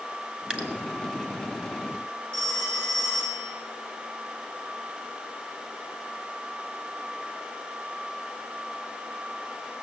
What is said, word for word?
(no speech)